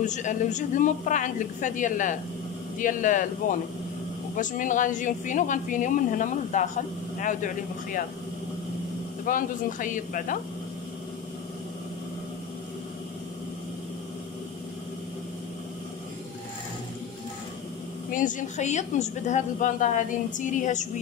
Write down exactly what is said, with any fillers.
الوجه المبرة عند القفه ديال ديال البوني، وباش من غنجيو نفينو غنفينيو من هنا من الداخل نعاودو عليه بالخياط. دابا غندوز نخيط بعدا. من نجي نخيط نجبد هاد الباندا هادي نتيريها شويه